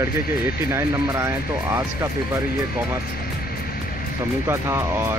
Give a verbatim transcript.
लड़के के नवासी नंबर आए हैं। तो आज का पेपर ये कॉमर्स समूह का था और